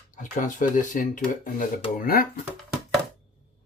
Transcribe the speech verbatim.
I'll transfer this into another bowl now.